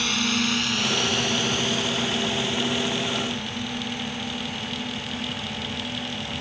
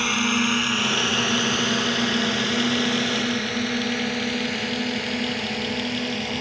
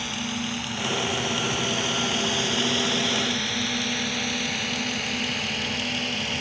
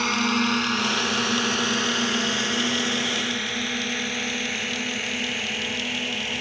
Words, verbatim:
(no speech)